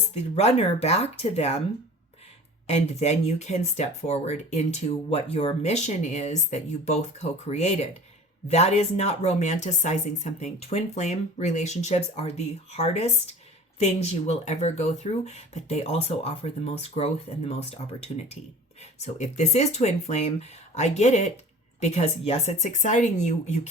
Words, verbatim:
the runner back to them, and then you can step forward into what your mission is that you both co-created. That is not romanticizing something. Twin flame relationships are the hardest things you will ever go through, but they also offer the most growth and the most opportunity. So if this is twin flame, I get it, because yes, it's exciting. You you